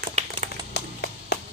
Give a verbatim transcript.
(no speech)